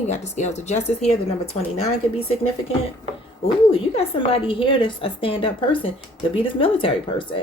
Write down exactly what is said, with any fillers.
You got the scales of justice here. The number twenty-nine could be significant. Ooh, you got somebody here that's a stand-up person. Could be this military person.